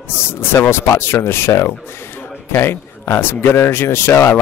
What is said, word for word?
s- several spots during the show. Okay, uh, some good energy in the show. I